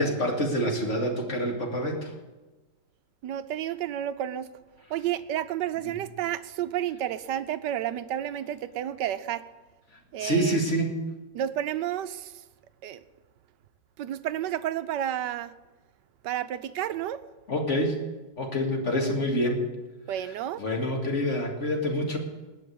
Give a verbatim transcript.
partes de la ciudad a tocar al Papa Beto. No, te digo que no lo conozco. Oye, la conversación está súper interesante, pero lamentablemente te tengo que dejar. Eh, sí, sí, sí. Nos ponemos, eh, pues nos ponemos de acuerdo para, para platicar, ¿no? Ok, ok, me parece muy bien. Bueno. Bueno, querida, cuídate mucho.